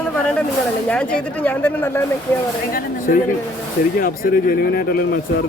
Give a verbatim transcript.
പറയണ്ട നിങ്ങളല്ലേ, ഞാൻ ചെയ്തിട്ട് ഞാൻ തന്നെ നല്ലതെന്നൊക്കെയാ പറയുന്നത്. ശരിക്കും അപ്സര ജെനുവിനായിട്ടുള്ള മത്സരം